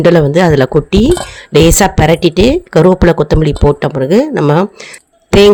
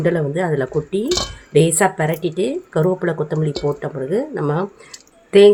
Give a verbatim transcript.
சுண்டலை வந்து அதில் கொட்டி லேசாக பரட்டிட்டு கருவேப்பிலை கொத்தமல்லி போட்ட பிறகு நம்ம தேங்காய்